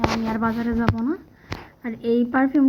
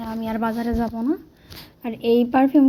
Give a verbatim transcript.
আমি আর বাজারে যাব না। আর এই পারফিউম